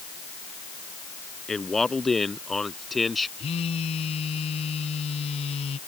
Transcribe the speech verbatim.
and waddled in on its tinge.